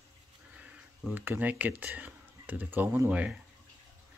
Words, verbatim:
We'll connect it to the common wire.